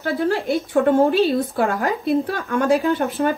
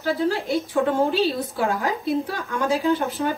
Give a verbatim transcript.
তার জন্য এই ছোট মৌরি ইউজ করা হয়, কিন্তু আমাদের এখানে সবসময়